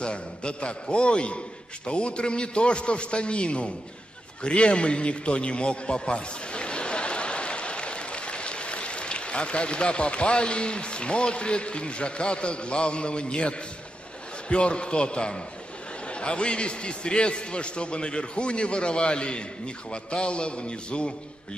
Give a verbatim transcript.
Да такой, что утром не то, что в штанину, в Кремль никто не мог попасть. А когда попали, смотрят, пинжака-то главного нет. Спер кто там. А вывести средства, чтобы наверху не воровали, не хватало внизу.